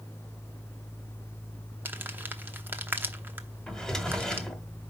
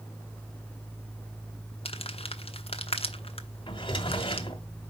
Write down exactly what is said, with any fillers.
(no speech)